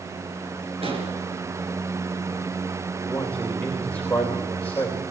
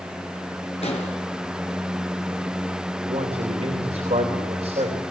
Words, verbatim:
Want to meet Spider-Man seven?